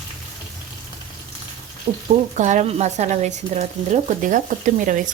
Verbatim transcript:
ఉప్పు కారం మసాలా వేసిన తర్వాత ఇందులో కొద్దిగా కొత్తిమీర వేసుకుంటాం.